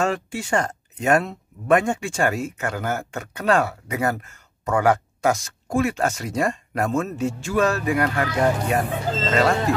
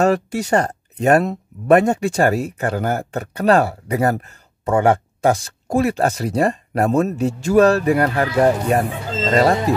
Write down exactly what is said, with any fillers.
Altisa yang banyak dicari karena terkenal dengan produk tas kulit aslinya, namun dijual dengan harga yang relatif